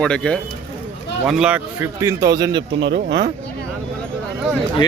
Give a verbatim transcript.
వాడికి one lock fifteen thousand చెప్తున్నారు.